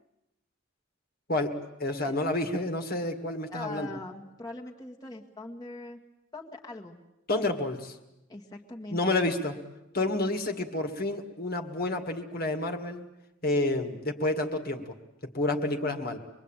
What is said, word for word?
¿Cuál? O sea, no la vi, no sé de cuál me estás hablando. Ah, probablemente es esta de Thunder, Thunder algo. Thunderbolts. No me la he Exactamente. visto. Todo el mundo dice que por fin una buena película de Marvel eh, después de tanto tiempo, de puras películas malas.